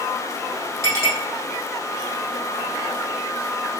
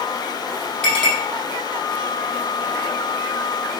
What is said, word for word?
(no speech)